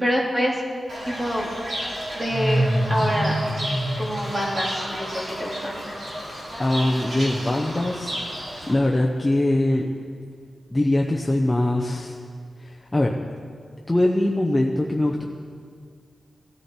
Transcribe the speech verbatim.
Pero después, tipo, de ahora, como bandas, no sé qué te gustan. Ah, de bandas, la verdad que diría que soy más... A ver, tuve mi momento que me gustó.